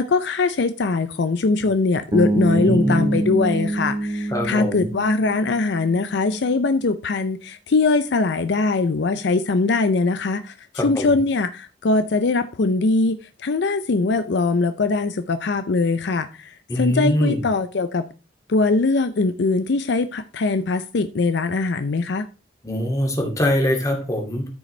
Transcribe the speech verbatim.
แล้วก็ค่าใช้จ่ายของชุมชนเนี่ยอืลดน้อยลงตามไปด้วยมค่ะครับถ้าผมเกิดว่าร้านอาหารนะคะใช้บรรจุภัณฑ์ที่ย่อยสลายได้หรือว่าใช้ซ้ำได้เนี่ยนะคะชุมชครับผมนเนี่ยก็จะได้รับผลดีทั้งด้านสิ่งแวดล้อมแล้วก็ด้านสุขภาพเลยค่ะอืสนใจคุยต่อม เกี่ยวกับตัวเลือกอื่นๆที่ใช้แทนพลาสติกในร้านอาหารไหมคะ อ๋อสนใจเลยครับผม